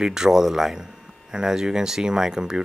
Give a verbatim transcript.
draw the line. And as you can see, my computer